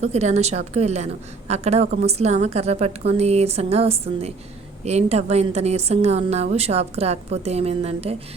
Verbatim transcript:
కిరాణా షాప్కి వెళ్ళాను. అక్కడ ఒక ముసలామె కర్ర పట్టుకొని నీరసంగా వస్తుంది. ఏంటవ్వ ఇంత నీరసంగా ఉన్నావు, షాప్కి రాకపోతే ఏమైందంటే,